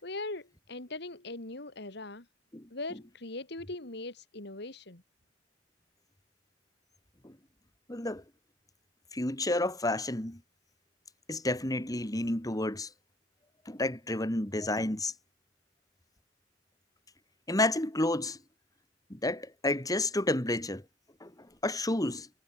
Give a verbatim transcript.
We are entering a new era where creativity meets innovation. Well, the future of fashion is definitely leaning towards tech driven designs. Imagine clothes that adjust to temperature, or shoes